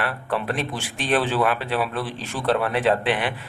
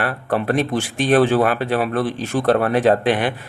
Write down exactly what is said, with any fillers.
company पूछती है जो वहाँ पे जब हम लोग इशू करवाने जाते हैं